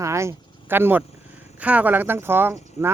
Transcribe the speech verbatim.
หายกันหมดข้าวกำลังตั้งท้องน้